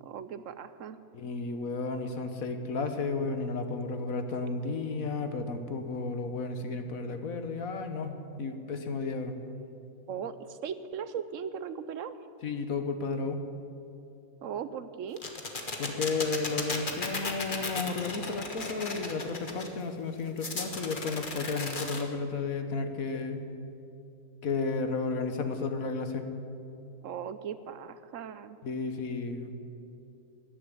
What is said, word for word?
Oh, qué paja. Y, weón, y son seis clases, weón, y no la podemos recuperar todo en un día, pero tampoco los weones se quieren poner de acuerdo, y, ay, no, y pésimo día, weón. Oh, ¿seis clases tienen que recuperar? Sí, y todo culpa de la U. Oh, ¿por qué? Porque la universidad no organiza las cosas, y la profe falta, no se nos siguen reemplazo, y después nos pagan nosotros la pelota de tener que, que reorganizar nosotros la clase. Oh, qué paja. Sí, sí.